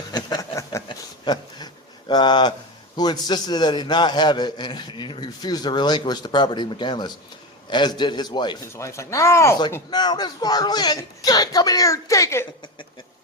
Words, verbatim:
uh, who insisted that he not have it, and he refused to relinquish the property to McCandless, as did his wife. His wife's like, no! He's like, no, this is our land. You can't come in here and take it.